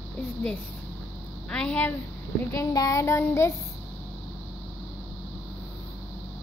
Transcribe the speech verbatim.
is this. I have written diode on this.